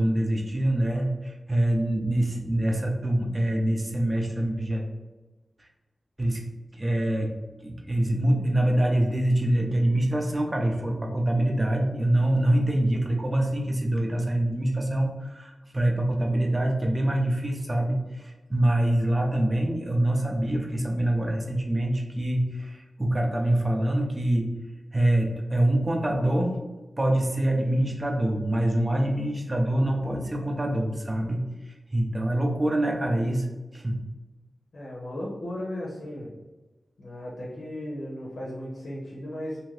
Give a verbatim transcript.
não desistindo, né? É, nesse, nessa turma, é, nesse semestre já, eles, é, eles, mu- na verdade, eles desistiram de de administração, cara, e foram para contabilidade. Eu não, não entendi. Eu falei, como assim que esse doido tá saindo de administração para ir para contabilidade, que é bem mais difícil, sabe? Mas lá também eu não sabia, eu fiquei sabendo agora recentemente que o cara tá me falando que é, é um contador pode ser administrador, mas um administrador não pode ser contador, sabe? Então é loucura, né, cara, isso? É uma loucura, né? Assim, até que não faz muito sentido, mas